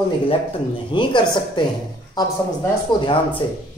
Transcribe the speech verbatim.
Neglect नहीं कर सकते हैं। अब समझना है इसको ध्यान से।